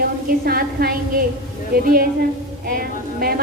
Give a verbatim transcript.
उनके साथ खाएंगे। यदि ऐसा मेहमान